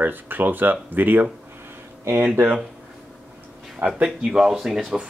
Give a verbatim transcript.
close-up video. And uh, I think you've all seen this before.